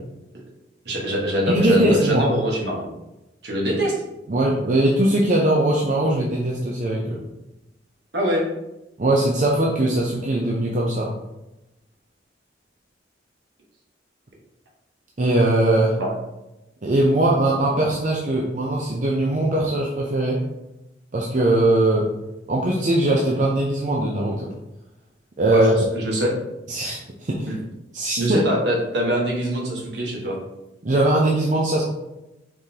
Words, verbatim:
Je- je- J'adore, Il j'adore, déteste, j'adore moi. Orochimaru. Tu le détestes? Ouais, et tous ceux qui adorent Orochimaru, je les déteste aussi avec eux. Ah ouais. Ouais, c'est de sa faute que Sasuke est devenu comme ça. Et, euh, et moi, un, un personnage que maintenant c'est devenu mon personnage préféré. Parce que, euh, en plus, tu sais que j'ai acheté plein de déguisements de Naruto. Moi, je, Euh, je sais. Je sais pas. T'a- T'avais un déguisement de Sasuke, je sais pas. J'avais un déguisement de Sasuke.